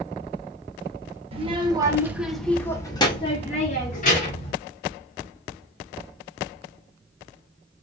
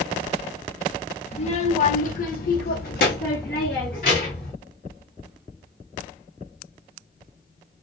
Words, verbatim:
No one, because peacocks don't lay eggs.